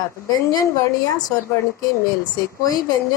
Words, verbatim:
व्यंजन वर्ण या स्वर वर्ण के मेल से कोई व्यंजन